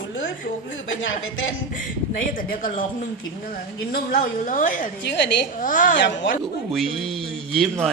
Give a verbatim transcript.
เลยปลูกลือไปงานไปเต้นนี่แต่เดี๋ยวก็ลองนุ่มกินกันละกินนมเหล้าอยู่เลยจริงอันนี้ยำวะอุ้ยยิ้มหน่อย